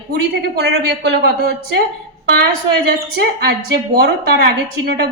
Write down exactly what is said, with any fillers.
কুড়ি থেকে পনেরো বিয়োগ করলে কত হচ্ছে? পাঁচ হয়ে যাচ্ছে। আর যে বড় তার আগের চিহ্নটা